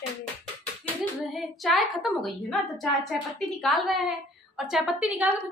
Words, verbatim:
रहे। चाय खत्म हो गई है ना, तो चाय चाय पत्ती निकाल रहे हैं, और चाय पत्ती निकाल